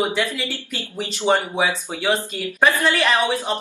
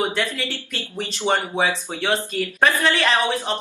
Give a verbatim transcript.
So definitely pick which one works for your skin. Personally, I always opt